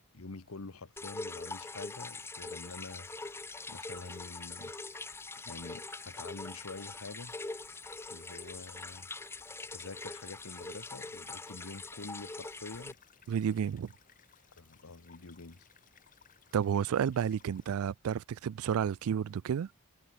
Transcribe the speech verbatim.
يومي كله حرفيا ما بعملش حاجة غير إن أنا مثلا يعني أتعلم شوية حاجة اللي هو أذاكر حاجات المدرسة وبقيت اليوم كله حرفيا فيديو جيم. اه فيديو جيمز. طب هو سؤال بقى ليك، انت بتعرف تكتب بسرعة على الكيبورد وكده؟